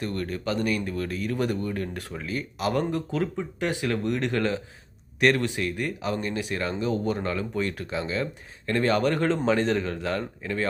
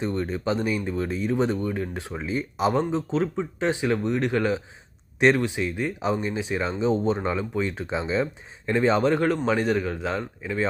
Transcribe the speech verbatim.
பத்து வீடு பதினைந்து வீடு இருபது வீடு என்று சொல்லி அவங்க குறிப்பிட்ட சில வீடுகளை தேர்வு செய்து அவங்க என்ன செய்கிறாங்க, ஒவ்வொரு நாளும் போயிட்டுருக்காங்க. எனவே அவர்களும் மனிதர்கள் தான். எனவே